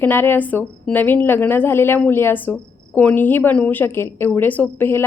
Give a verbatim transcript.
शिकणारे असो, नवीन लग्न झालेल्या मुली असो, कोणीही बनवू शकेल एवढे सोपे हे